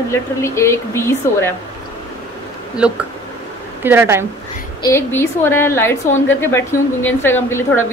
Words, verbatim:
Literally एक बीस हो रहा है। लुक कितना टाइम, एक बीस हो रहा है। लाइट्स ऑन करके बैठी हूँ क्योंकि इंस्टाग्राम के लिए थोड़ा